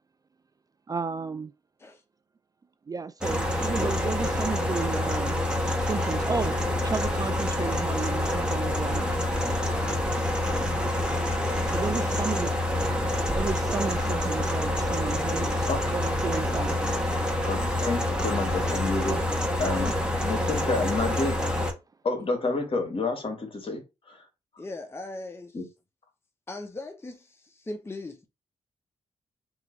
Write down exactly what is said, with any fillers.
Um, yeah, so anyway, those are some of the uh, symptoms. Oh, trouble concentrating while you're listening to the so those are some of the, those are some of the symptoms of someone having suffering anxiety. Um, oh, Doctor Rito, you have something to say? Yeah, I anxiety simply is